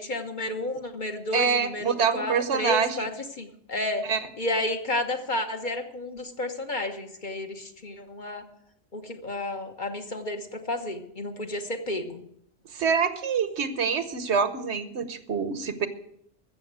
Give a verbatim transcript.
tinha número um, número dois, é, número mudava quatro, o personagem. três, quatro e cinco. É, é. E aí cada fase era com um dos personagens, que aí eles tinham a, o que, a, a missão deles pra fazer. E não podia ser pego. Será que, que tem esses jogos ainda, tipo, se